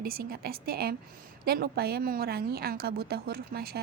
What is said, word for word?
disingkat S D M, dan upaya mengurangi angka buta huruf masyarakat